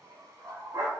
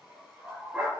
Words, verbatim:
(no speech)